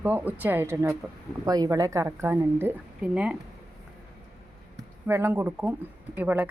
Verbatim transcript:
ഇപ്പോൾ ഉച്ചയായിട്ടുണ്ട്. അപ്പോൾ ഇവളെ കറക്കാനുണ്ട്. പിന്നെ വെള്ളം കൊടുക്കും. ഇവളെ